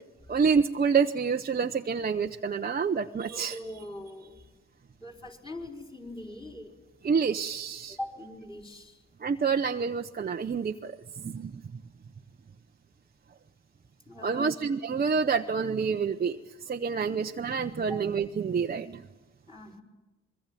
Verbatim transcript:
Only in school days we used to learn second language Kannada, that much. Oh, your first language is Hindi, English. English. And third language was Kannada, Hindi for us. Wow. Almost in Bengaluru, that only will be second language Kannada and third language Hindi, right? Uh-huh.